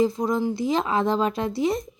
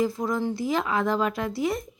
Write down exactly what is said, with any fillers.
ফোড়ন দিয়ে আদা বাটা দিয়ে